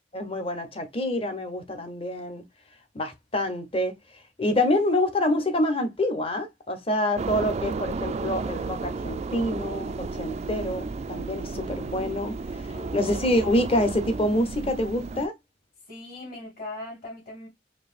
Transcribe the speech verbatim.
Es muy buena Shakira, me gusta también bastante. Y también me gusta la música más antigua, ¿eh? O sea, todo lo que es, por ejemplo, el rock argentino, ochentero, también es súper bueno. No sé si ubicas ese tipo de música, ¿te gusta? Sí, me encanta, a mí también